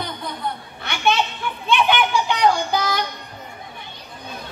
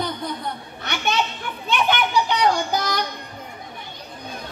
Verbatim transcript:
आता हसल्यासारखं काय होतं?